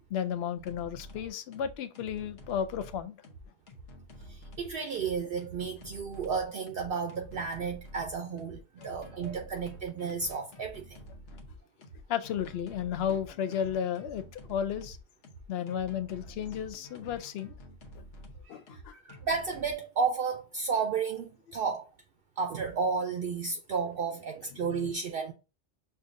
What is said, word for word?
than the mountain or space, but equally uh, profound. It really is. It makes you uh, think about the planet as a whole, the interconnectedness of everything. Absolutely, and how fragile uh, it all is. The environmental changes were seen. That's a bit of a sobering thought after all this talk of exploration and